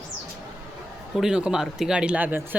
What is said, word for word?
पुढे नको मारुती, गाडी लागत.